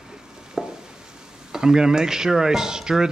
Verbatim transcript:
I'm going to make sure I stir